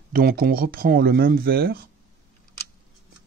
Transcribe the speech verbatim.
Donc on reprend le même verre.